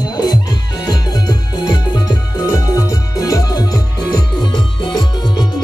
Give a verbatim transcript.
(no speech)